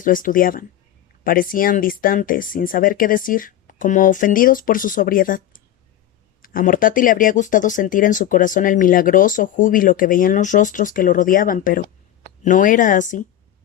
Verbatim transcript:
lo estudiaban. Parecían distantes, sin saber qué decir, como ofendidos por su sobriedad. A Mortati le habría gustado sentir en su corazón el milagroso júbilo que veía en los rostros que lo rodeaban, pero no era así.